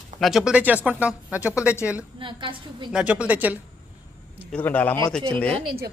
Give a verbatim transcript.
నా చెప్పులు తెచ్చి వేసుకుంటున్నావు. నా చెప్పులు తెచ్చేయాలి. నా చెప్పులు తెచ్చేయాలి. ఇదిగోండి వాళ్ళ అమ్మ తెచ్చింది.